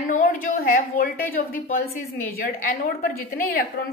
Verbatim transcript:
anode जो है voltage of the pulse is measured, anode पर जितने इलेक्ट्रॉन